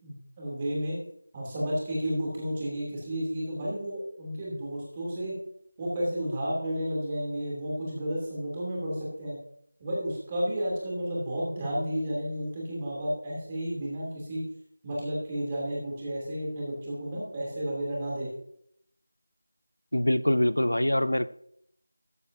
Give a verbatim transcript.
अ, वे में अ, समझ के कि उनको क्यों चाहिए, किस लिए चाहिए, तो भाई वो उनके दोस्तों से वो पैसे उधार लेने लग जाएँगे, वो कुछ गलत संगतों में पड़ सकते हैं। तो भाई उसका भी आजकल मतलब बहुत ध्यान दिए जाने की ज़रूरत है कि माँ-बाप ऐसे ही बिना किसी मतलब के जाने-पूछे ऐसे ही अपने बच्चों को ना पैसे वग़ैरह ना दें। बिल्कुल, बिल्कुल भाई और मेरे